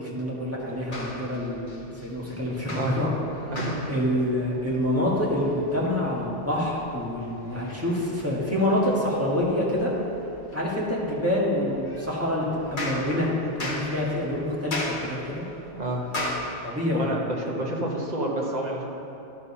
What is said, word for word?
اللي انا بقول لك عليها من سيدنا موسى كلم فرعون، المناطق اللي قدامها على البحر، هتشوف في مناطق صحراويه كده، عارف انت الجبال والصحراء اللي بتبقى ملونه فيها في الوان مختلفه كده. اه طبيعي. وانا بشوفها في الصور بس عمري ما